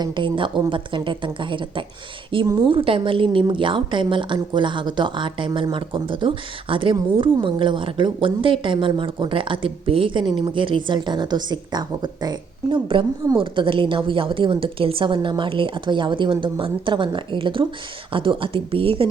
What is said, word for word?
ಗಂಟೆಯಿಂದ ಒಂಬತ್ತು ಗಂಟೆ ತನಕ ಇರುತ್ತೆ. ಈ ಮೂರು ಟೈಮಲ್ಲಿ ನಿಮ್ಗೆ ಯಾವ ಟೈಮಲ್ಲಿ ಅನುಕೂಲ ಆಗುತ್ತೋ ಆ ಟೈಮಲ್ಲಿ ಮಾಡ್ಕೊಬೋದು. ಆದರೆ ಮೂರು ಮಂಗಳವಾರಗಳು ಒಂದೇ ಟೈಮಲ್ಲಿ ಮಾಡಿಕೊಂಡ್ರೆ ಅತಿ ಬೇಗನೆ ನಿಮಗೆ ರಿಸಲ್ಟ್ ಅನ್ನೋದು ಸಿಗ್ತಾ ಹೋಗುತ್ತೆ. ಇನ್ನು ಬ್ರಹ್ಮ ಮುಹೂರ್ತದಲ್ಲಿ ನಾವು ಯಾವುದೇ ಒಂದು ಕೆಲಸವನ್ನು ಮಾಡಲಿ ಅಥವಾ ಯಾವುದೇ ಒಂದು ಮಂತ್ರವನ್ನು ಹೇಳಿದ್ರು ಅದು ಅತಿ ಬೇಗ